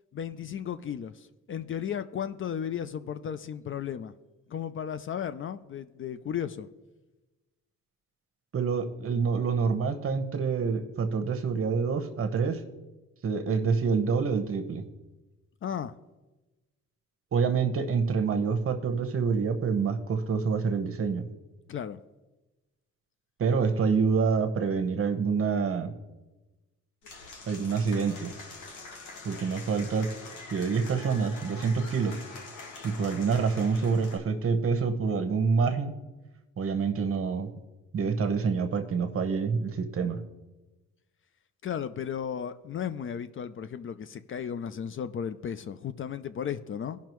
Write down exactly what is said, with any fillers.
veinticinco kilos. En teoría, ¿cuánto debería soportar sin problema? Como para saber, ¿no? De, de curioso. Pues lo, el, lo normal está entre el factor de seguridad de dos a tres, es decir, el doble o el triple. Ah. Obviamente, entre mayor factor de seguridad, pues más costoso va a ser el diseño. Claro. Pero esto ayuda a prevenir alguna, algún accidente. Porque no falta, si hay diez personas, doscientos kilos, si por alguna razón sobrepasó este peso por algún margen, obviamente no debe estar diseñado para que no falle el sistema. Claro, pero no es muy habitual, por ejemplo, que se caiga un ascensor por el peso, justamente por esto, ¿no?